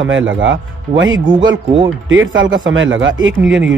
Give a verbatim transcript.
समय लगा, वहीं गूगल को डेढ़ साल का समय लगा एक मिलियन